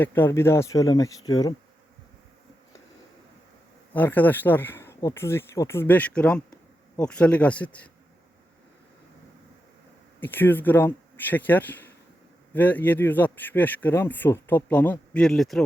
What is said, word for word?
Tekrar bir daha söylemek istiyorum. Arkadaşlar otuz iki otuz beş gram oksalik asit, iki yüz gram şeker ve yedi yüz altmış beş gram su, toplamı bir litre